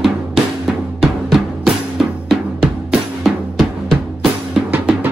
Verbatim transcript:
(no speech)